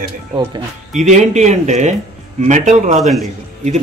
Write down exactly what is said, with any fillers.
okay, ఇదేంటి అంటే metal రాదండి, ఇది ఇది